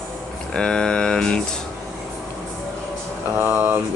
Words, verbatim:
and um,